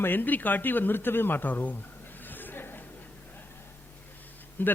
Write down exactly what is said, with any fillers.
நம்ம எந்திரி காட்டி இவர் நிறுத்தவே மாட்டாரோ?